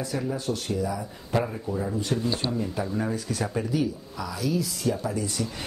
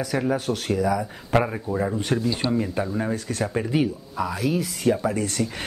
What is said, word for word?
hacer la sociedad para recobrar un servicio ambiental una vez que se ha perdido? Ahí sí aparece